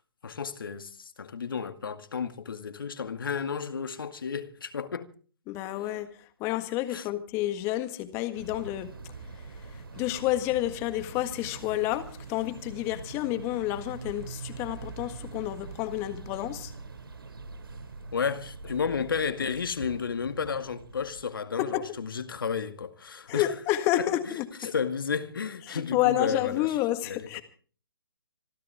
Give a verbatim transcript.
Franchement, c'était c'était un peu bidon. La plupart du temps, on me propose des trucs, je t'en mode, ah non, je vais au chantier, tu vois. Bah ouais. Ouais, non, c'est vrai que quand t'es jeune, c'est pas évident de, de choisir et de faire des fois ces choix-là, parce que t'as envie de te divertir, mais bon, l'argent est quand même super important, surtout qu'on en veut prendre une indépendance. Ouais, puis moi, mon père était riche, mais il me donnait même pas d'argent de poche, ce radin, genre, j'étais obligé de travailler, quoi. C'est abusé. Du Ouais, coup, non, ben j'avoue, voilà, euh, c'est- c'était.